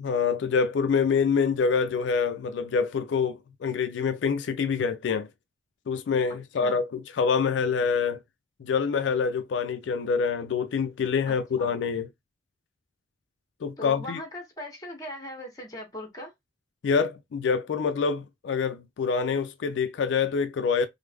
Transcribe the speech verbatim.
हाँ, तो जयपुर में मेन मेन जगह जो है, मतलब जयपुर को अंग्रेजी में पिंक सिटी भी कहते हैं। तो उसमें सारा कुछ, हवा महल है, जल महल है जो पानी के अंदर है, दो तीन किले हैं पुराने। तो तो काफी। वहां का स्पेशल क्या है वैसे जयपुर का? यार जयपुर मतलब अगर पुराने उसके देखा जाए तो एक रॉयल